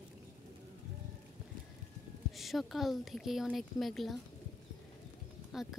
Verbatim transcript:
সকাল থেকেই অনেক মেঘলা আকাশ।